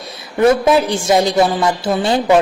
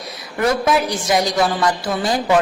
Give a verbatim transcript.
রোববার ইসরায়েলি গণমাধ্যমের